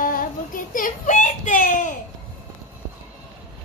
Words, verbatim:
¿Por qué te fuiste?